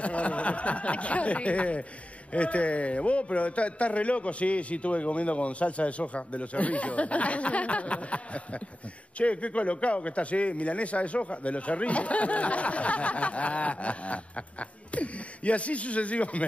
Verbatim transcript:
eh, este, vos, pero estás está re loco, sí, sí, estuve comiendo con salsa de soja de los Cerrillos. Che, qué colocado que está, sí, milanesa de soja de los Cerrillos. Y así sucesivamente.